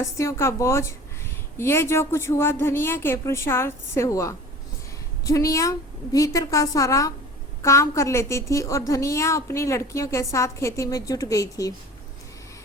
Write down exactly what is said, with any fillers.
हस्तियों का बोझ। ये जो कुछ हुआ धनिया के पुरुषार्थ से हुआ। झुनिया भीतर का सारा काम कर लेती थी और धनिया अपनी लड़कियों के साथ खेती में जुट गई थी।